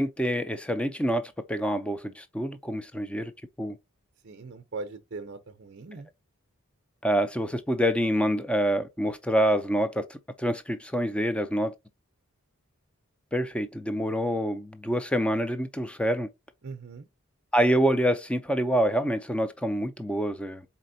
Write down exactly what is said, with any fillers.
Tem que ter excelente notas para pegar uma bolsa de estudo como estrangeiro, tipo Sim, não pode ter nota ruim, né. Ah, se vocês puderem mand ah, mostrar as notas, as transcrições dele, as notas perfeito, demorou duas semanas, eles me trouxeram. Uhum. Aí eu olhei assim e falei: "Uau, realmente essas notas estão muito boas, eh"